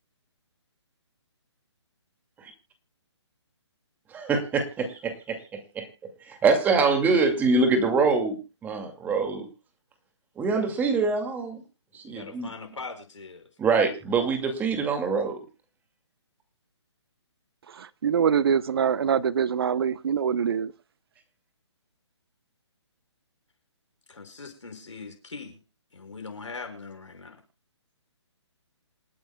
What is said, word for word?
That sounds good till you look at the road. Uh, road. We undefeated at home. You gotta find a positive. Right, but we defeated on the road. You know what it is in our in our division, Ali. You know what it is. Consistency is key, and we don't have them right now.